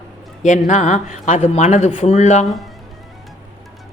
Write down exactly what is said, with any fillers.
ஏன்னா அது மனது ஃபுல்லாக